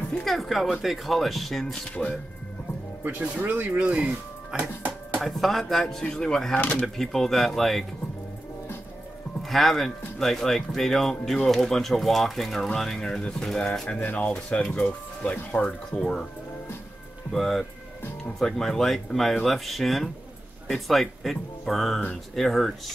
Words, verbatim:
I think I've got what they call a shin split, which is really, really... I, I thought that's usually what happened to people that, like, haven't, like, like they don't do a whole bunch of walking or running or this or that, and then all of a sudden go, like, hardcore. But it's like my, like, my left shin, it's like, it burns. It hurts